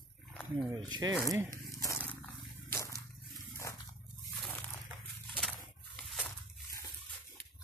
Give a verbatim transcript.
Another cherry.